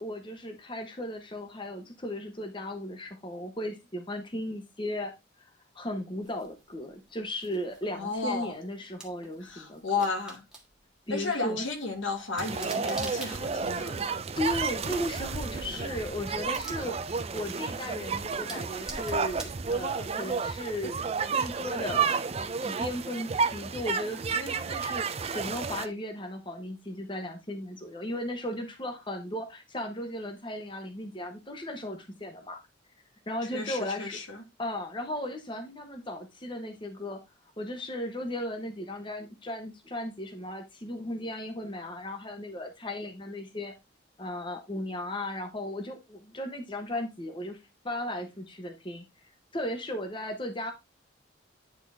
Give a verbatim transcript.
我就是开车的时候，还有特别是做家务的时候，我会喜欢听一些很古早的歌，就是两千哦，年的时候流行的歌，哇，比如说，但是两千年的华语应该是最好听的了。对，那个时候就是我觉得是我我这一代人，我感觉是呃可能是听歌的巅峰期，就我觉得就是整个华语乐坛的黄金期就在两千年左右，因为那时候就出了很多像周杰伦、蔡依林啊、林俊杰啊，都是那时候出现的嘛。然后就确实对我来说，确实，嗯，然后我就喜欢听他们早期的那些歌，我就是周杰伦那几张专专专辑，什么《七度空间》啊、《叶惠美》啊，然后还有那个蔡依林的那些，呃，舞娘啊，然后我就就那几张专辑，我就翻来覆去的听，特别是我在做家